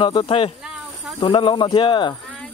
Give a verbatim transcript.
nó tôi thay tôi nát lóng nó thế